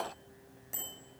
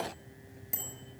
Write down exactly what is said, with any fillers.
(no speech)